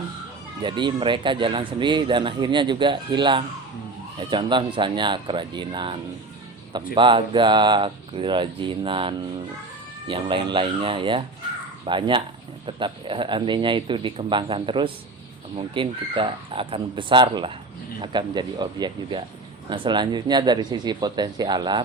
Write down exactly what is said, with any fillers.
Jadi mereka jalan sendiri dan akhirnya juga hilang. Hmm. Ya, contoh misalnya kerajinan tembaga, kerajinan yang lain-lainnya ya banyak. Tetap andainya itu dikembangkan terus, mungkin kita akan besar lah, hmm. akan menjadi objek juga. Nah selanjutnya dari sisi potensi alam.